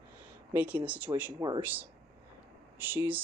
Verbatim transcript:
making the situation worse. She's